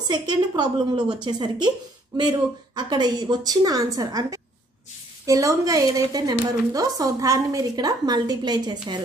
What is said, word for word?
Second ప్రాబ్లంలో వచ్చేసరికి మీరు అక్కడ వచ్చిన ఆన్సర్ అంటే ఎలోన్గా ఏదైతే నెంబర్ ఉందో సో దాన్ని మీరు ఇక్కడ మల్టిప్లై చేశారు.